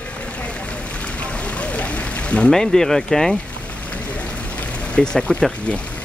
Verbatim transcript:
On a même des requins et ça coûte rien.